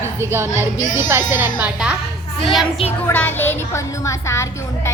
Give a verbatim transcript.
బిజీగా ఉన్నారు, busy person అనమాట. సీఎంకి కూడా లేని పనులు మా సార్కి ఉంటాయి.